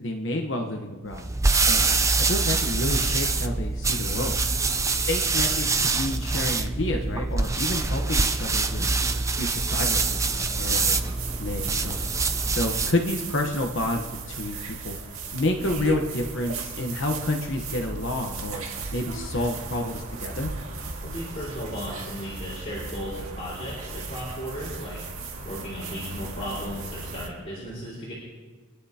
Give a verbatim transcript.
they made while living abroad. And those methods really shaped how they see the world. Fake methods could be sharing ideas, right? Or even helping each other with future projects. So could these personal bonds between people make a real difference in how countries get along or maybe solve problems together? These personal bonds can lead to shared goals and projects across borders, like working on regional problems or starting businesses to get